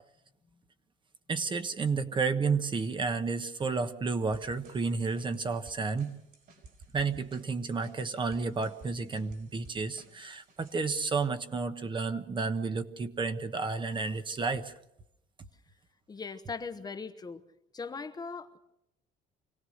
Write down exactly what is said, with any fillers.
It sits in the Caribbean Sea and is full of blue water, green hills, and soft sand. Many people think Jamaica is only about music and beaches, but there is so much more to learn when we look deeper into the island and its life. Yes, that is very true. Jamaica